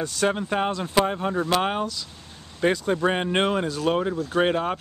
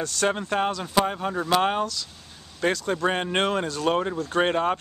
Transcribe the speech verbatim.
Has seven thousand five hundred miles, basically brand new, and is loaded with great options.